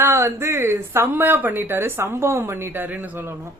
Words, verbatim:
வந்து செம்மையா பண்ணிட்டாரு, சம்பவம் பண்ணிட்டாருன்னு சொல்லணும்.